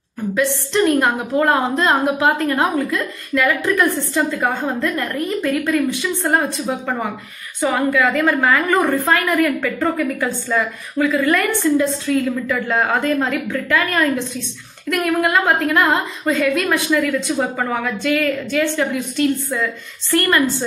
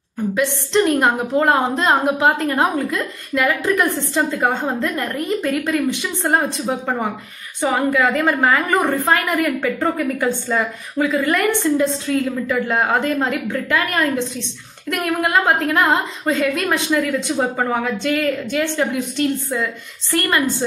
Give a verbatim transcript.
Best. நீங்க அங்க போலாம். வந்து அங்க பாத்தீங்கன்னா உங்களுக்கு இந்த எலக்ட்ரிக்கல் சிஸ்டத்துக்காக வந்து நிறைய பெரிய பெரிய மிஷின்ஸ் எல்லாம் வச்சு ஒர்க் பண்ணுவாங்க. ஸோ அங்க அதே மாதிரி மேங்களூர் ரிஃபைனரி அண்ட் பெட்ரோகெமிக்கல்ஸ்ல, உங்களுக்கு ரிலையன்ஸ் இண்டஸ்ட்ரி லிமிடெட்ல, அதே மாதிரி பிரிட்டானியா இண்டஸ்ட்ரீஸ், இது இவங்கெல்லாம் பாத்தீங்கன்னா ஒரு ஹெவி மிஷினரி வச்சு ஒர்க் பண்ணுவாங்க. J JSW Steeles, siemens,